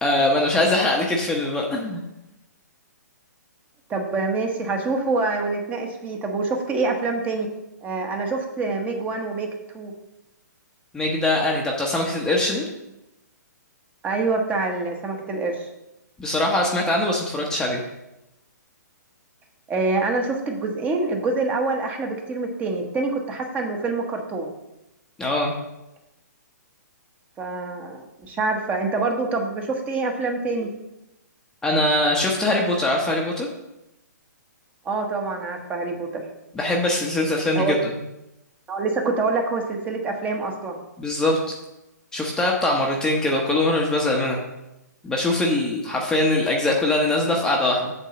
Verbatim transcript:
آه ما انا مش عايز احرق عليك الفيلم بقى. طب ماشي هشوفه ونتناقش فيه. طب وشفت ايه افلام تاني؟ آه انا شفت ميج واحد وميج اتنين. ميج ده انهي ده بتاع سمكة القرش دي؟ ايوه بتاع ال- سمكة القرش. بصراحة سمعت عنه بس متفرجتش عليه. آه انا شفت الجزئين. الجزء الاول احلى بكتير من التاني. التاني كنت حاسه انه فيلم كرتون. اه. فمش عارفه انت برضو. طب شفت ايه افلام تاني؟ انا شفت هاري بوتر، عارف هاري بوتر؟ اه طبعا عارفه هاري بوتر. بحب سلسلة الافلام دي هو جدا. اه لسه كنت اقول لك هو سلسله افلام اصلا. بالظبط. شفتها بتاع مرتين كده وكل مرة مش بزهق منها. بشوف ال- حرفيا الأجزاء كلها اللي نازلة في قعدة واحدة.